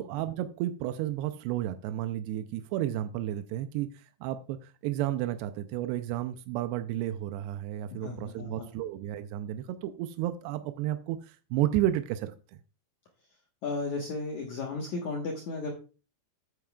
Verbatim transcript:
तो आप जब कोई प्रोसेस बहुत स्लो हो जाता है, मान लीजिए कि फॉर एग्ज़ाम्पल ले लेते हैं कि आप एग्ज़ाम देना चाहते थे और एग्ज़ाम्स बार-बार डिले हो रहा है या फिर वो हाँ, हाँ, प्रोसेस हाँ, बहुत हाँ। स्लो हो गया एग्ज़ाम देने का, तो उस वक़्त आप अपने आप को मोटिवेटेड कैसे रखते हैं? अ, जैसे एग्ज़ाम्स के कॉन्टेक्स्ट में अगर